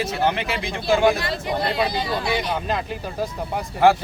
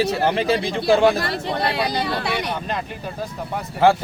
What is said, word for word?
અમે કઈ બીજું કરવા નથી, અમે પણ બીજું અમે અમને આટલી તટસ્થ તપાસ કરી